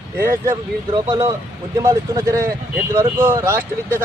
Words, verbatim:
ఏదైతే వివిధ రూపాల్లో ఉద్యమాలు ఇస్తున్నా సరే ఇంతవరకు రాష్ట్ర విద్యా